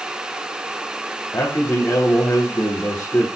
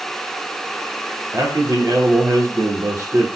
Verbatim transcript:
After the animal has been busted,